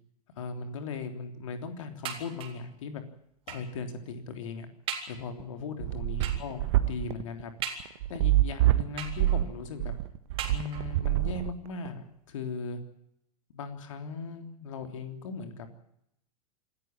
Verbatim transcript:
เอ่อ มันก็เลย มัน มันเลยต้องการคำพูดบางอย่างที่แบบคอยเตือนสติตัวเองอะ เออ พอ พอพูดถึงตรงนี้ก็ดีเหมือนกันครับ แต่อีกอย่างหนึ่งนะที่ผมรู้สึกแบบ อืม มันแย่มาก ๆ คือบางครั้งเราเองก็เหมือนกับ